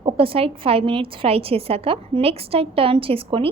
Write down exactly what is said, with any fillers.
ఒక side five minutes fry చేశాక next side turn చేసుకొని